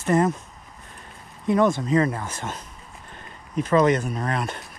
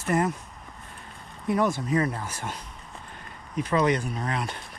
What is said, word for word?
Down. He knows I'm here now, so he probably isn't around.